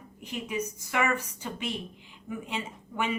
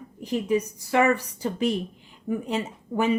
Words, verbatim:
he deserves to be. And when